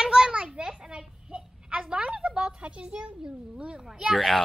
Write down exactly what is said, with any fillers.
I'm going like this, and I hit. As long as the ball touches you, you lose life. Yeah, you're out.